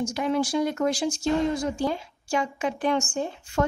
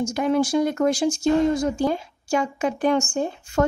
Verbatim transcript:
Dimensional equations क्यों use होती हैं, क्या करते हैं उससे। फर्स्ट